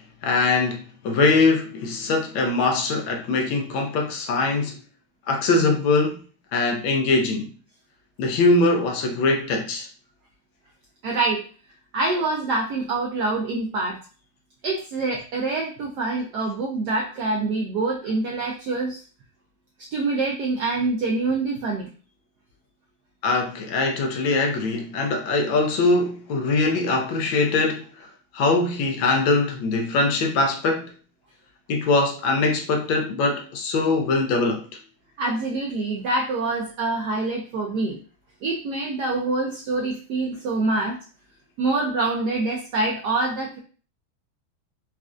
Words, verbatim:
And Wave is such a master at making complex science accessible and engaging. The humor was a great touch. Right. I was laughing out loud in parts. It's ra- rare to find a book that can be both intellectual, stimulating, and genuinely funny. Okay, I totally agree. And I also really appreciated how he handled the friendship aspect. It was unexpected but so well developed. Absolutely, that was a highlight for me. It made the whole story feel so much more grounded despite all the